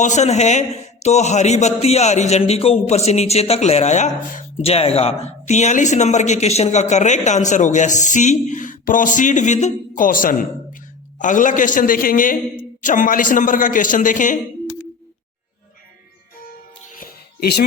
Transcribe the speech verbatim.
Motion है तो हरी बत्ती या हरी झंडी को ऊपर से नीचे तक लहराया जाएगा। तियालीस नंबर के क्वेश्चन का करेक्ट आंसर हो गया सी, प्रोसीड विद कॉशन। अगला क्वेश्चन देखेंगे, चौवालीस नंबर का क्वेश्चन देखें। इसमें